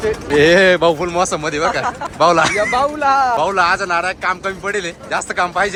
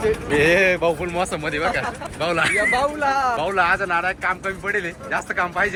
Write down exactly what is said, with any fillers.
ए भाऊ फुल मौसम मध्ये बघा. भाऊला भाऊला भाऊला आज नाराज काम कमी पडेल, जास्त काम पाहिजे.